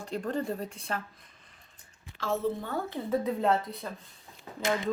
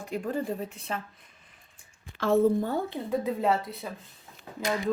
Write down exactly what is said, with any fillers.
І буду дивитися. А Малкін додивлятися. Я